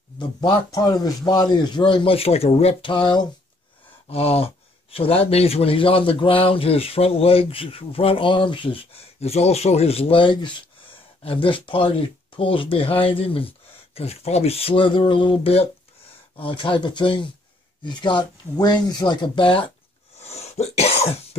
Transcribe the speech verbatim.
the back part of his body is very much like a reptile. Uh, so that means when he's on the ground, his front legs, front arms is, is also his legs. And this part he pulls behind him and can probably slither a little bit, uh, type of thing. He's got wings like a bat.